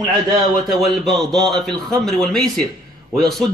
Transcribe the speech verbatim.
العداوة والبغضاء في الخمر والميسر ويصد